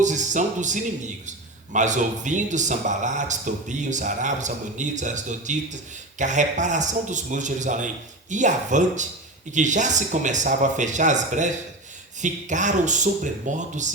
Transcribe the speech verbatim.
posição dos inimigos, mas ouvindo Sanbalates, Tobias, arábios, amonitas, asdoditas, que a reparação dos muros de Jerusalém ia avante e que já se começava a fechar as brechas, ficaram sobremodo